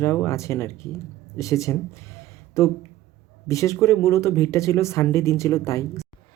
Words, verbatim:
রাও আছেন আর কি, এসেছেন। তো বিশেষ করে মূলত ভিড়টা ছিল সানডে দিন ছিল তাই।